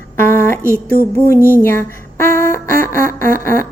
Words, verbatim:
A itu bunyinya A, A, A, A, A,